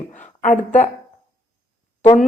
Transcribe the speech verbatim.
അടുത്ത തൊണ്ണൂറ്